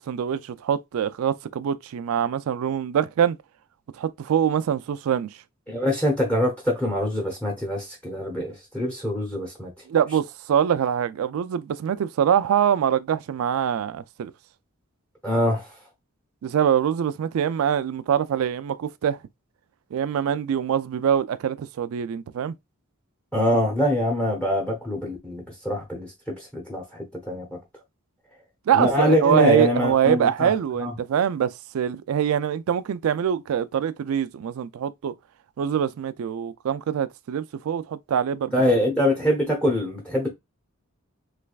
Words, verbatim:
سندوتش وتحط خس كابوتشي مع مثلا رومي مدخن، وتحط فوقه مثلا صوص رانش. يا باشا انت جربت تاكله مع رز بسمتي بس كده، ربع ستريبس ورز بسمتي. لا بص اقول لك على حاجه، الرز البسمتي بصراحه ما رجحش معاه ستريبس. اه. لسبب الرز البسمتي يا اما المتعارف عليه، يا اما كفته، يا اما مندي ومصبي بقى والاكلات السعوديه دي، انت فاهم. اه لا يا عم، ب- باكله بال... بصراحة بالستريبس بيطلع في حتة تانية برضه. لا ما اصل هو علينا هي يعني، هو ما ما هيبقى بيطلع حلو انت اه. فاهم، بس ال- هي يعني انت ممكن تعمله كطريقه الريزو مثلا، تحطه رز بسمتي وكم قطعه ستريبس فوق وتحط عليه باربيكيو. طيب انت بتحب تاكل، بتحب